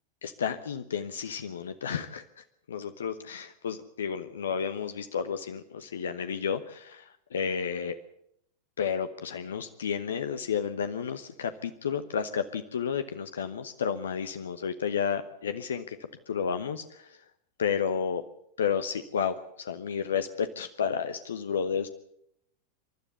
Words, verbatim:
Está intensísimo, neta. Nosotros, pues, digo, no habíamos visto algo así así, Janette y yo, eh, pero, pues, ahí nos tienes, así aventándonos capítulo tras capítulo de que nos quedamos traumadísimos. Ahorita ya ya ni sé en qué capítulo vamos, pero pero sí, guau, o sea, mis respetos para estos brothers.